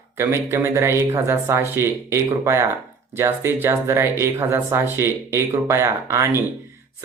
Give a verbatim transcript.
कमीत कमी दर आहे एक हजार सहाशे एक रुपया, जास्तीत जास्त दर आहे एक हजार सहाशे एक रुपया आणि